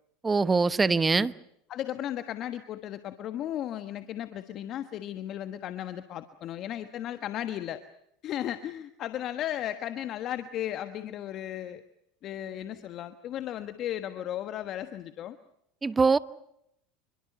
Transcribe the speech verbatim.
ஓஹோ! சரிங்க. அதுக்கப்புறம் அந்த கண்ணாடி போட்டதுக்கப்புறமும் எனக்கு என்ன பிரச்சனைன்னா, சரி இனிமேல் வந்து கண்ண வந்து பார்த்துக்கணும். ஏன்னா இத்தன நாள் கண்ணாடி இல்ல. அதனால கண்ணு நல்லா இருக்கு அப்படிங்கிற ஒரு அ என்ன சொல்லலாம்? திமிர்ல வந்துட்டு நம்ம ஒரு ஓவரா வேலை செஞ்சுட்டோம். இப்போ